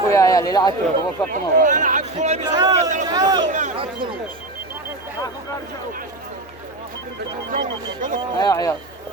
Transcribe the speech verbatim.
ويا عيالي لا عتروا وفقت مرة يا عيال